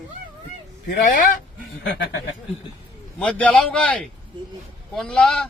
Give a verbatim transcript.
फिराया मत द्यालाव काय कोणला